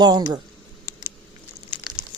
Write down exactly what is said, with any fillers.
longer.